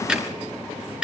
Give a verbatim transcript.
(no speech)